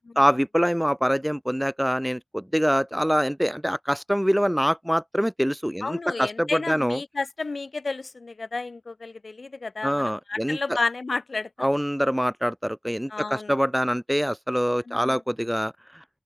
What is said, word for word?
ఆ విఫలయం, ఆ పరాజయం పొందాక నేను కొద్దిగా చాలా అంటే, అంటే ఆ కష్టం విలువ నాకు మాత్రమే తెలుసు. ఎంత అవును. ఎంతైనా కష్టపడ్డానో మీ కష్టం మీకే తెలుస్తుంది గదా! ఇంకొకళ్ళకి తెలీదు గదా! ఆ! మనం మాటల్లో ఎంత బానే మాట్లాడతాం. అందరూ మాట్లాడతారు. ఎంత అవును. కష్టపడ్డానంటే అసలు చాలా హ్మ్. కొద్దిగా